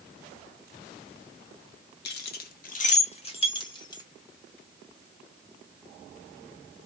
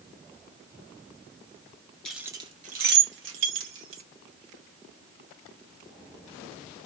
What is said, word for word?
(no speech)